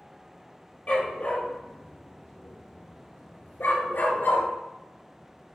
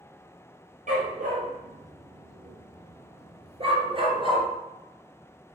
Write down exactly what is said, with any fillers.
(no speech)